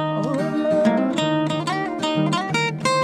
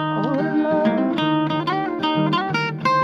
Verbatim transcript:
(no speech)